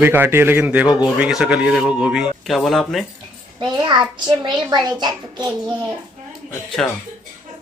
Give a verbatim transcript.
गोभी काटी है, लेकिन देखो गोभी की शक्ल, ये देखो गोभी। क्या बोला आपने? मेरे हाथ से मेल बड़े चाचू के लिए है। अच्छा।